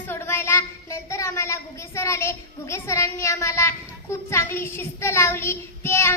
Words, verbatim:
सोडवायला. नंतर आम्हाला घुगे सर आले. घुगे सरांनी आम्हाला खूप चांगली शिस्त लावली. ते